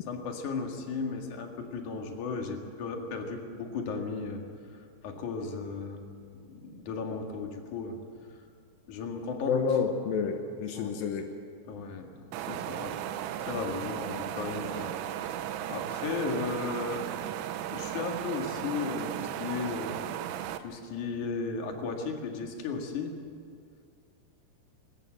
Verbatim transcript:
Ça me passionne aussi, mais c'est un peu plus dangereux. J'ai per- perdu beaucoup d'amis euh, à cause euh, de la moto. Du coup, euh, je me Non, contente. non, mais je suis désolé. Ouais, après la vie, on peut rien faire. Après, euh, je suis un peu aussi euh, tout ce qui est, euh, tout ce qui est aquatique, les jet skis aussi.